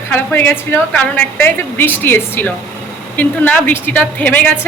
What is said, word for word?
খারাপ হয়ে গেছিলো কারণ একটাই যে বৃষ্টি এসেছিল, কিন্তু না, বৃষ্টিটা থেমে গেছে।